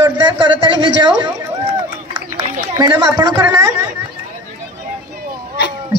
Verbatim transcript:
जोरदार करताली हो जाओ। मैडम आपणकर ना